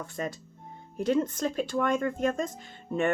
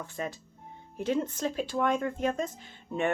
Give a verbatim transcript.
said. "He didn't slip it to either of the others?" "No,